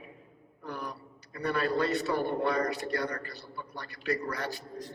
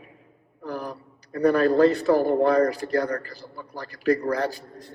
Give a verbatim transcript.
Um, and then I laced all the wires together because it looked like a big rat's nest.